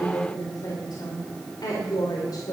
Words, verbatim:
at your age.